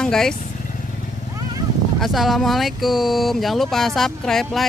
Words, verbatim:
guys. Assalamualaikum. Jangan lupa subscribe, like.